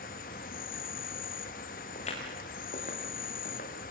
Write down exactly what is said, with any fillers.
(no speech)